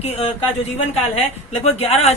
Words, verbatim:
का जो जीवन काल है लगभग ग्यारह